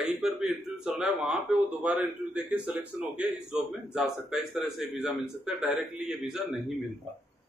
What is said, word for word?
कहीं पर भी इंटरव्यू चल रहा है वहां पे वो दोबारा इंटरव्यू देके सिलेक्शन होके इस जॉब में जा सकता है। इस तरह से वीजा मिल सकता है, डायरेक्टली ये वीजा नहीं मिलता।